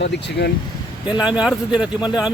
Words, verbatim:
अधीक्षक त्यांना आम्ही अर्ज दिला, ती म्हणले आम्ही